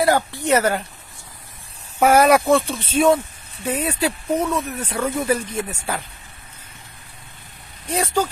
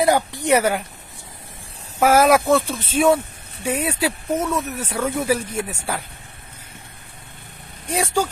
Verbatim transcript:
La piedra para la construcción de este polo de desarrollo del bienestar. Esto